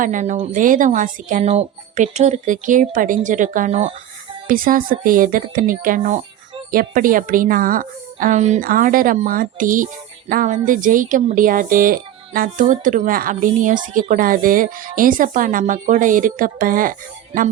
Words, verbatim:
பண்ணணும், வேதம் வாசிக்கணும், பெற்றோருக்கு கீழ்ப்படிஞ்சிருக்கணும், பிசாசுக்கு எதிர்த்து நிற்கணும். எப்படி அப்படின்னா, ஆர்டரை மாற்றி நான் வந்து ஜெயிக்க முடியாது, நான் தோற்றுருவேன் அப்படின்னு யோசிக்கக்கூடாது. ஏசப்பா நம்ம கூட இருக்கப்ப நம்ம